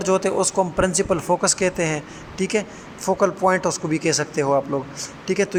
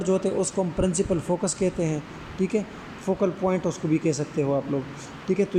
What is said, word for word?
जो होते हैं उसको हम प्रिंसिपल फोकस कहते हैं, ठीक है, फोकल पॉइंट उसको भी कह सकते हो आप लोग, ठीक है। तो